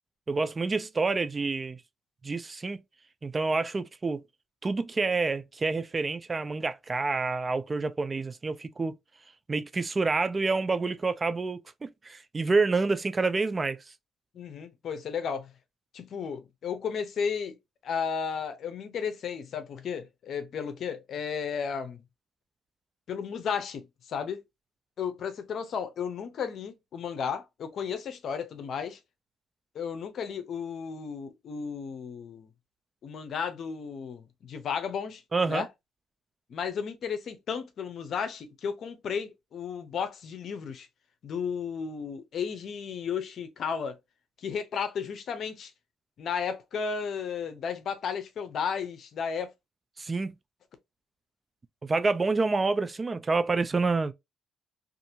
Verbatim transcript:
Eu gosto muito de história, de disso, sim. Então eu acho, tipo, tudo que é que é referente a mangaka, a autor japonês, assim, eu fico meio que fissurado e é um bagulho que eu acabo hibernando, assim, cada vez mais. Uhum, pô, isso é legal. Tipo, eu comecei a. Eu me interessei, sabe por quê? É, pelo quê? É, pelo Musashi, sabe? Eu, pra você ter noção, eu nunca li o mangá, eu conheço a história e tudo mais. Eu nunca li o, o, o mangá do, de Vagabonds, Aham. né? Mas eu me interessei tanto pelo Musashi que eu comprei o box de livros do Eiji Yoshikawa, que retrata justamente na época das batalhas feudais, da época. Sim. Vagabond é uma obra, assim, mano, que ela apareceu na,